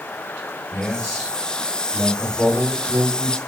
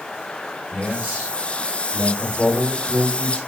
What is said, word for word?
Yeah. Like a bubble floating.